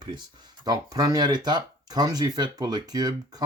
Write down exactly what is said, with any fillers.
Donc, première étape, comme j'ai fait pour le cube,